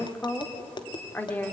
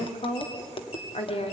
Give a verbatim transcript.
Nicole? Or Derek?